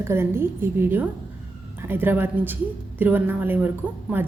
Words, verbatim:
కదండి ఈ వీడియో హైదరాబాద్ నుంచి తిరువన్నామలై వరకు మా